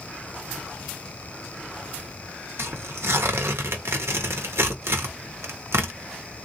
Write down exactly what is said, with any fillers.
(no speech)